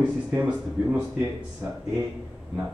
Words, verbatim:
Sistema stabilnosti je sa E na